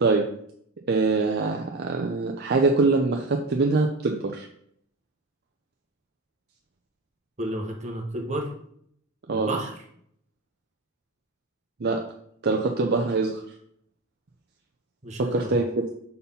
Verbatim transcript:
طيب. آه حاجة كل ما خدت منها بتكبر. كل ما خدت منها بتكبر. اه. البحر. لا، انت لو خدت من البحر هيصغر. مش فكر عارف. تاني كده.